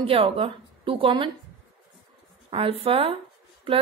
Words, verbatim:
क्या होगा, two common, alpha